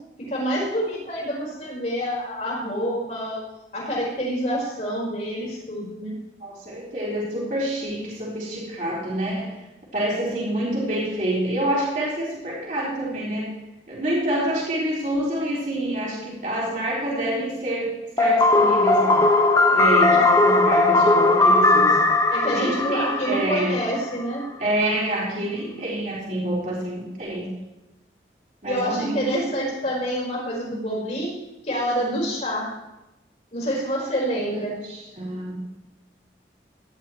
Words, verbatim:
Fica mais bonito ainda você ver a, a roupa, a caracterização deles, tudo, né? Com certeza, é super chique, sofisticado, né? Parece assim, muito bem feito. E eu acho que deve ser super caro também, né? No entanto, acho que eles usam e assim, acho que as marcas devem ser, estar disponíveis lá para eles, as marcas de roupa que eles usam. É que a gente não, aqui não é, conhece, né? É, aqui nem tem assim, roupa assim, não tem. Mas eu acho interessante também uma coisa do Goblin, que é a hora do chá. Não sei se você lembra. Chá.